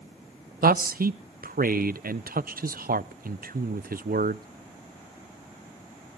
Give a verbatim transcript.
Thus he prayed and touched his harp in tune with his word.